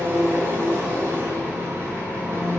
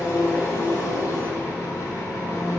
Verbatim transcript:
(no speech)